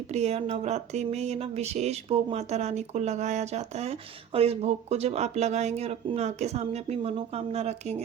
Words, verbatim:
प्रिय। और नवरात्रि में ये ना विशेष भोग माता रानी को लगाया जाता है और इस भोग को जब आप लगाएंगे और अपनी माँ के सामने अपनी मनोकामना रखेंगे